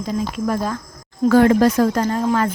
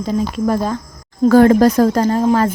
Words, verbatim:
आता नक्की बघा. घट बसवताना माझं